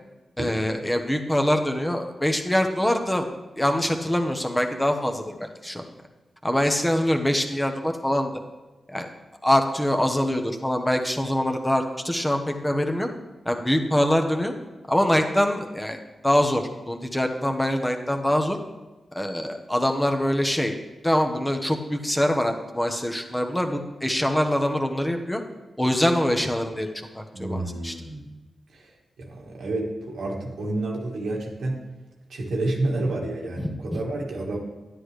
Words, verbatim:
Ee, ya büyük paralar dönüyor. beş milyar dolar da yanlış hatırlamıyorsam belki daha fazladır belki şu an. Yani. Ama eskiden hatırlıyorum beş milyar dolar falandı. Yani artıyor, azalıyordur falan. Belki son zamanlarda daha artmıştır. Şu an pek bir haberim yok. Yani büyük paralar dönüyor. Ama Knight'tan yani daha zor. Bunun ticaretten bence Knight'tan daha zor. Ee, adamlar böyle şey. Tamam bunda çok büyük hisseler var. Muhasebeleri şunlar bunlar. Bu eşyalarla adamlar onları yapıyor. O yüzden o eşyaların değeri çok artıyor bazen işte. Ya evet, bu artık oyunlarda da gerçekten çeteleşmeler var ya, yani bu kadar var ki adam